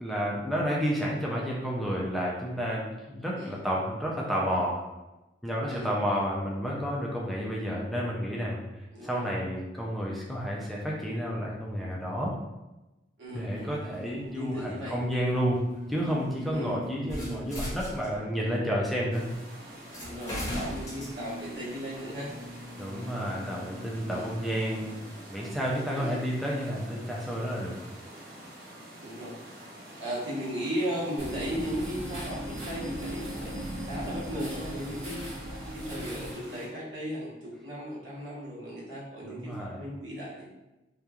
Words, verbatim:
Là nó đã ghi sẵn trong bản gen con người là chúng ta rất là tò rất là tò mò, nhờ có sự tò mò mà mình mới có được công nghệ như bây giờ. Nên mình nghĩ rằng sau này con người s có thể sẽ phát triển ra một loại công nghệ nào đó để có thể du Mình nghĩ hành vậy. không gian luôn, chứ không chỉ có ngồi chỉ chỉ ngồi dưới mặt đất mà nhìn lên trời xem nữa. Đúng rồi, tạo những cái tàu vệ tinh lên nữa ha. Đúng rồi, tàu vệ tinh, tàu không gian, miễn sao chúng ta có thể đi tới những hành tinh xa xôi đó là được. Đúng rồi. À, thì mình nghĩ, ơ, mình thấy những cái khoa học hiện nay mình thấy khá là bất ngờ so với những cái cái thời điểm mình thấy cách đây hàng chục năm, một trăm năm rồi mà người ta có những Đúng cái phát rồi. minh vĩ đại.